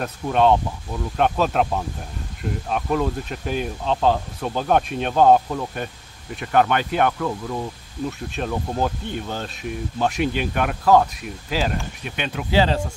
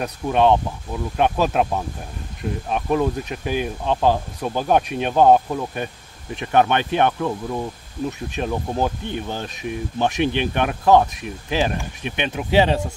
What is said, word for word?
scură apa, vor lucra contrapante și acolo zice că apa s-o băga cineva acolo, că zice că ar mai fi acolo vreo, nu știu ce, locomotivă și mașini de încărcat și fere, știi, pentru fere să